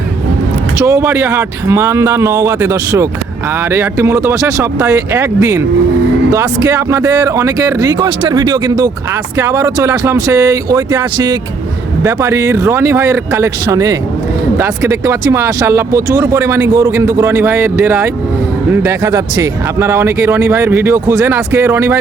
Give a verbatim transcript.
চৌবাড়িয়া হাট মান্দা নওগাঁতে দর্শক। আর এই হাটটি মূলত বসে সপ্তাহে একদিন। তো আজকে আপনাদের অনেকের রিকোয়েস্টের ভিডিও, কিন্তু আজকে আবারও চলে আসলাম সেই ঐতিহাসিক ব্যাপারীর রনি ভাইয়ের কালেকশনে। তো আজকে দেখতে পাচ্ছি মাশাআল্লাহ প্রচুর পরিমাণে গরু কিন্তু রনি ভাইয়ের ডেরায় দেখা যাচ্ছে। আপনারা অনেকেই রনি ভাইয়ের ভিডিও খুঁজেন, আজকে রনি ভাই